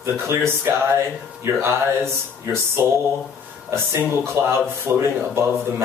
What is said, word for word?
The clear sky, your eyes, your soul, a single cloud floating above the mountain.